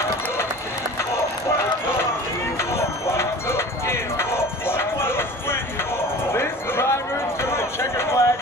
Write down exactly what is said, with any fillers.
This driver took the checker flag